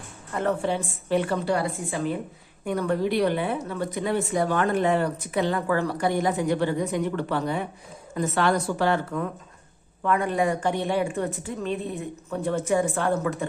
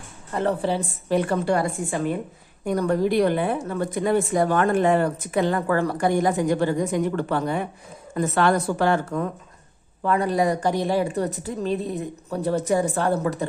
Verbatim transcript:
Hello friends, welcome to அரசி சமையல். இன்றைக்கி நம்ம வீடியோவில் நம்ம சின்ன வயசில் வானலில் சிக்கன்லாம் குழம்பு கறியெல்லாம் செஞ்ச பிறகு செஞ்சு கொடுப்பாங்க. அந்த சாதம் சூப்பராக இருக்கும். வானலில் கறியெல்லாம் எடுத்து வச்சுட்டு மீதி கொஞ்சம் வச்சு அதில் சாதம் போட்டு